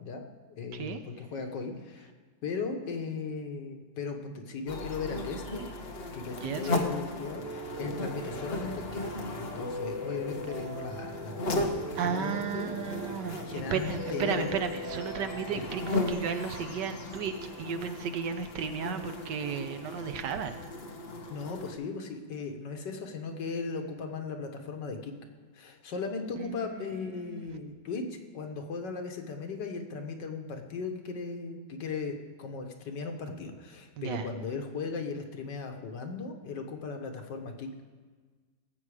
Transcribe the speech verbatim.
¿ya? Eh, eh, Sí. porque juega COI. Pero, eh, pero ponte, si yo quiero ver al Destiny, que el ¿Y Destiny eso? es multijugador, él transmite solamente el gameplay. Entonces, obviamente tengo la, la notificación Ah, automática y espérame, espérame, generalmente. espérame. Solo transmite el click porque yo a él lo seguía en Twitch y yo pensé que ya no streameaba porque no lo dejaban. No, pues sí, pues sí. Eh, no es eso, sino que él ocupa más la plataforma de Kick. Solamente ocupa eh, Twitch cuando juega la B Z América y él transmite algún partido que quiere, que quiere como streamear un partido. Pero Ya. cuando él juega y él streamea jugando, él ocupa la plataforma Kick.